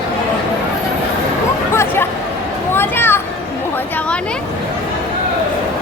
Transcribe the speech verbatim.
মজা মজা মজা মানে